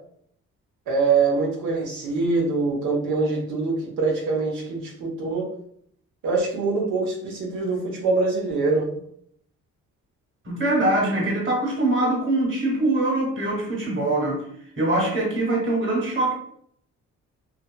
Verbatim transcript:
é muito conhecido, campeão de tudo, que praticamente que disputou. Eu acho que muda um pouco os princípios do futebol brasileiro. Verdade, né? Que ele está acostumado com um tipo europeu de futebol, né? Eu acho que aqui vai ter um grande choque